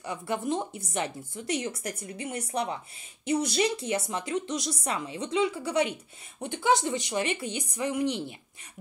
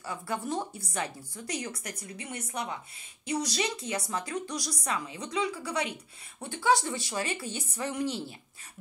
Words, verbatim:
в говно и в задницу. Это ее, кстати, любимые слова. И у Женьки, я смотрю, то же самое. И вот Лёлька говорит, вот у каждого человека есть свое мнение.